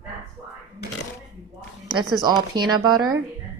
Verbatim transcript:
This is all peanut butter.